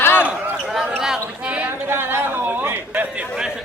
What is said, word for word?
ไม่ได้ไม่ได้ไม่ได้หนู